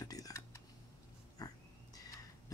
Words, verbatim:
to do that.